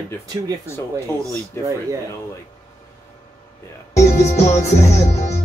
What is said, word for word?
different, two different so ways. Totally different, right, yeah. You know, like, yeah. If it's gone to heaven.